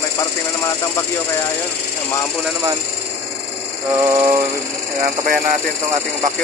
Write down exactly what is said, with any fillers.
May parating na naman natang bagyo, kaya yun, maampo na naman. So, antabayan natin itong ating bagyo.